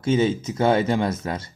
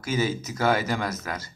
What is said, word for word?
hakkıyla ittika edemezler.